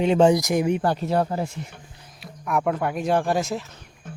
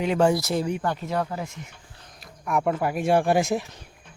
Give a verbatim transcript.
પેલી બાજુ છે એ બી પાકી જવા કરે છે, આ પણ પાકી જવા કરે છે।